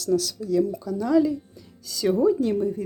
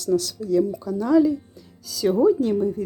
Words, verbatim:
На своєму каналі. Сьогодні ми